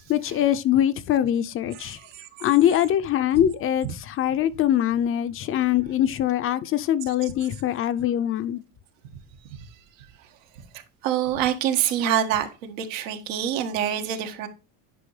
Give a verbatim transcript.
which is great for research. On the other hand, it's harder to manage and ensure accessibility for everyone. Oh, I can see how that would be tricky, and there is a different